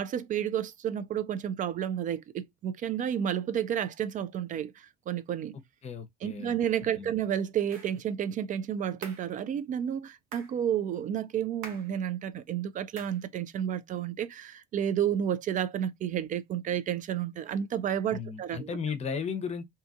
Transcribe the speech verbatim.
Cars స్పీడ్‌గొస్తున్నప్పుడు కొంచెం problem గదా! ఎక్ ఎక్ ముఖ్యంగా ఈ మలుపు దగ్గర యాక్సిడెంట్స్ అవుతుంటాయి కొన్ని కొన్ని. ఓకే. ఓకే. ఇంకా హ్మ్. నేనెక్కడికన్నా వెళ్తే టెన్షన్, టెన్షన్, టెన్షన్ పడుతుంటారు. అరే! నన్ను నాకు నాకేమో నేనంటాను, "ఎందుకట్లా అంత టెన్షన్ పడతావు?" అంటే, "లేదు నువ్వొచ్చేదాకా నాకు ఈ హెడేక్ ఉంటది, టెన్షన్ ఉంటది." అంత హ్మ్. అంటే భయపడుతుంటారనమాట. మీ డ్రైవింగ్ గురించి